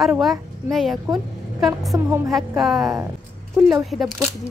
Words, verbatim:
اروع ما يكون. كنقسمهم هكا كل وحده بوحديتها.